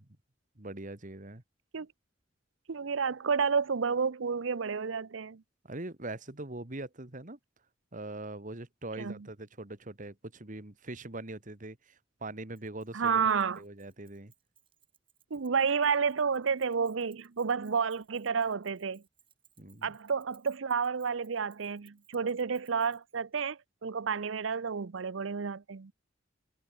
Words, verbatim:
बढ़िया चीज है। क्यों? क्योंकि रात को डालो, सुबह वो फूल के बड़े हो जाते हैं। अरे वैसे तो वो भी आते थे ना, अ, वो जो क्या? टॉयज आते थे छोटे छोटे, कुछ भी फिश बनी होती थी, पानी में भिगो तो सीधे बड़ी हाँ, हो जाती थी। वही वाले तो होते थे वो भी। वो बस बॉल की तरह होते थे। हम्म। अब तो अब तो फ्लावर वाले भी आते हैं। छोटे छोटे फ्लावर्स रहते हैं, उनको पानी में डाल दो, वो बड़े बड़े हो जाते हैं।